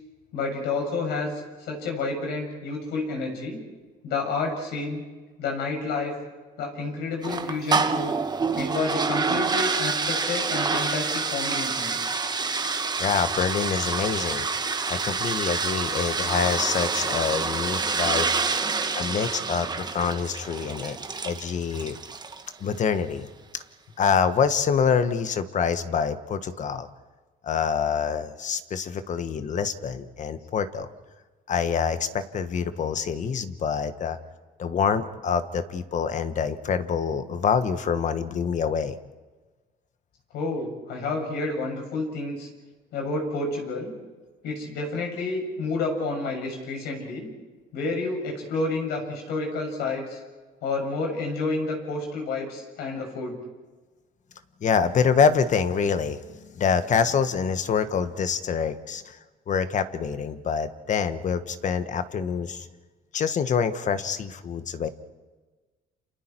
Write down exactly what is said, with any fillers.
but it also has such a vibrant, youthful energy. The art scene, the nightlife, the incredible fusion food. It was a completely unexpected and fantastic combination. Yeah, Berlin is amazing. I completely agree. It has such a unique vibe, a mix of profound history and ed- edgy modernity. I was similarly surprised by Portugal, uh, specifically Lisbon and Porto. I uh, expected beautiful cities, but uh, the warmth of the people and the incredible value for money blew me away. Oh, I have heard wonderful things about Portugal. It's definitely moved up on my list recently. Were you exploring the historical sites or more enjoying the coastal vibes and the food? Yeah, a bit of everything, really. The castles and historical districts were captivating, but then we'll spend afternoons just enjoying fresh seafoods by,